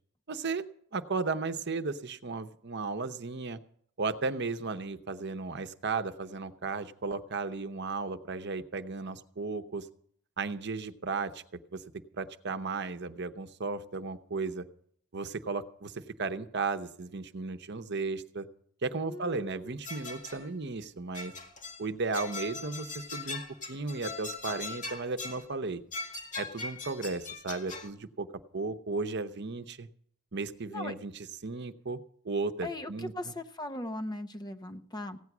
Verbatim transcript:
Você acordar mais cedo, assistir uma uma aulazinha, ou até mesmo ali fazendo a escada, fazendo o cardio, colocar ali uma aula para já ir pegando aos poucos. Aí em dias de prática, que você tem que praticar mais, abrir algum software, alguma coisa, você coloca você ficar em casa esses vinte minutinhos extra, que é como eu falei, né, vinte minutos é no início, mas o ideal mesmo é você subir um pouquinho, ir até os quarenta, mas é como eu falei, é tudo um progresso, sabe, é tudo de pouco a pouco. Hoje é vinte, mês que vem Não, é e vinte e cinco, o outro é é, e o que trinta. você falou, né, de levantar